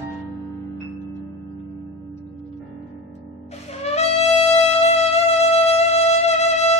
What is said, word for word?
(no speech)